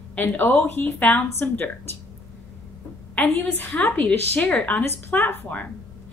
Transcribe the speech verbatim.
And oh, he found some dirt. And he was happy to share it on his platform.